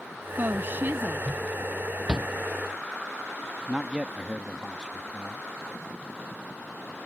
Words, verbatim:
Oh, shizzle. Not yet, I heard the boss reply.